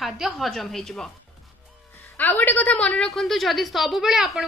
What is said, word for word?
खाद्य हजम हो। आ गोटे कथा मन रखु जदि सब बेले आपण